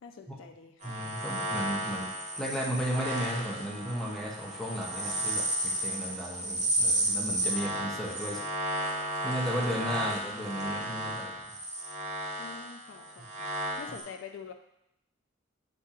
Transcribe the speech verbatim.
น่าสนใจดีอืค่ะมก็มันมันแรกๆมันก็ยังไม่ได้แมสแบบมันเพิ่งมาแมสของช่วงหลังนี่แหละที่แบบมีเพลงดังๆเออแล้วมันจะมีคอนเสิร์ตด้วยไม่แน่ใจว่าเดือนหน้าหรือว่าเดือนนี้ไม่แน่ใจอ๋อค่ะค่ะน่าสนใจไปดู